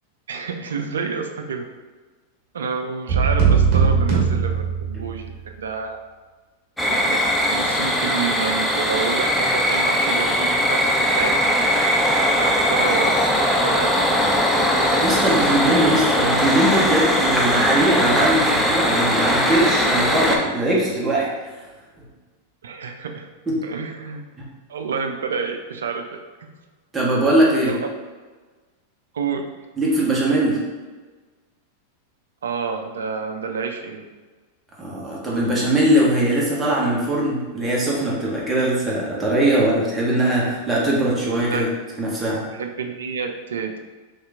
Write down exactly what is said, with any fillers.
ازاي يا اسطى كده؟ انا مش عارف، بستغرب الناس اللي ما بتجيبوش يعني ده. اكيد متطورين قوي. يا اسطى التنين يا اسطى التنين ده بجد يعني حقيقة أنا عندي فكرة ما بيعدلش على الخطأ، ده يبسط الواحد. والله انت رايق، مش عارف ايه. طب بقول لك ايه، قول. ليك في البشاميل؟ اه، ده ده العيش دي. آه طب البشاميل وهي لسه طالعة من الفرن اللي هي سخنة بتبقى كده لسه طرية، ولا بتحب انها لا تبرد شوية كده تمسك نفسها؟ بحب ان هي ت-